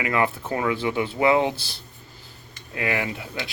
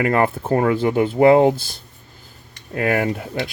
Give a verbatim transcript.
off the corners of those welds, and that